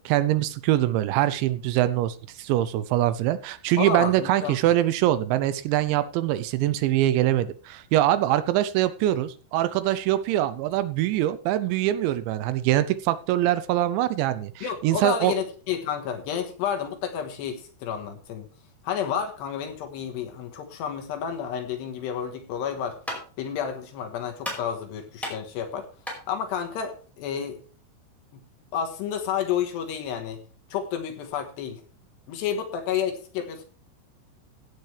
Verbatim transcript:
kendimi sıkıyordum böyle. Her şeyim düzenli olsun, titiz olsun falan filan. Çünkü Aa, bende kanki imkansız. şöyle bir şey oldu. Ben eskiden yaptığımda istediğim seviyeye gelemedim. Ya abi arkadaşla yapıyoruz. Arkadaş yapıyor abi. Adam büyüyor. Ben büyüyemiyorum yani. Hani genetik faktörler falan var yani. Yok o İnsan kadar da o genetik değil kanka. Genetik var da mutlaka bir şey eksiktir ondan senin. Hani var kanka benim çok iyi bir hani çok şu an mesela ben de hani dediğin gibi yapabilecek bir olay var. Benim bir arkadaşım var benden çok daha hızlı büyük güçlerini şey yapar. Ama kanka e, aslında sadece o iş o değil yani. Çok da büyük bir fark değil. Bir şey mutlaka ya eksik yapıyorsun